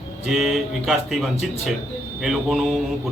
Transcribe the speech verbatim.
જે વિકાસથી વંચિત છે એ લોકોનું હું